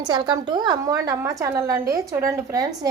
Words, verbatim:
Welcome to Ammu and అమ్మ channel అండి. చూడండి ఫ్రెండ్స్,